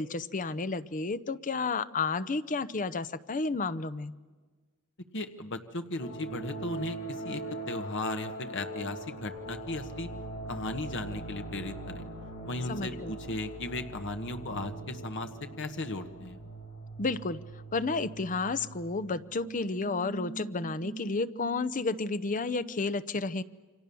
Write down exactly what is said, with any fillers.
दिलचस्पी आने लगे तो क्या आगे क्या किया जा सकता है इन मामलों में? देखिए, बच्चों की रुचि बढ़े तो उन्हें किसी एक त्योहार या फिर ऐतिहासिक घटना की असली कहानी जानने के लिए प्रेरित करें। वहीं उनसे समझ गई। पूछें कि वे कहानियों को आज के समाज से कैसे जोड़ते हैं। बिल्कुल। वरना इतिहास को बच्चों के लिए और रोचक बनाने के लिए कौन सी गतिविधियां या खेल अच्छे रहे?